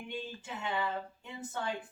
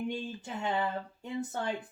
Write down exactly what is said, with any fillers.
need to have insights